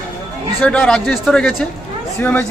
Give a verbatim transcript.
বিষয়টা রাজ্য স্তরে গেছে, সিএমএইচ